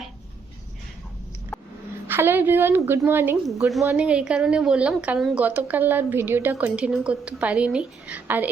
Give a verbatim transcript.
Hello everyone, good morning. Good morning এই কারণে বললাম কারণ গতকাল আর ভিডিওটা কন্টিনিউ করতে পারিনি, আর